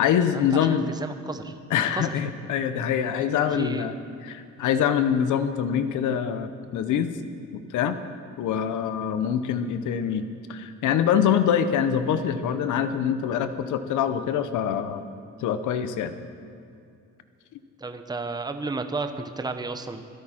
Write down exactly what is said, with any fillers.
عايز لا عشان نظام. التزامك قذر، قذر. ايوه دي حقيقة، عايز في اعمل ايه؟ عايز اعمل نظام تمرين كده لذيذ وبتاع. وممكن ايه تاني؟ يعني بقى نظام الدايت يعني ظبط لي الحوار ده، انا عارف ان انت بقالك فترة بتلعب وكده فتبقى كويس يعني. طب انت قبل ما توقف كنت بتلعب ايه اصلا؟